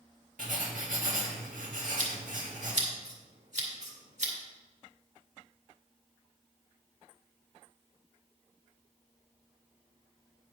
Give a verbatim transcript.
(no speech)